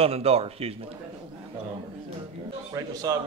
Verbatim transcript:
Son and daughter, excuse me. Um, Rachel Sodman.